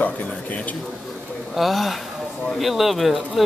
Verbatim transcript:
Talking there, can't you? Uh, get a little bit. Little